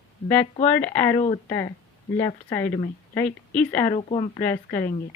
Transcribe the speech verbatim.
backward arrow होता है left side में, राइट, इस एरो को हम प्रेस करेंगे